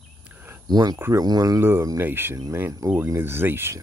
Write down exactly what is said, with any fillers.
One Crip, One Love Nation, man, organization.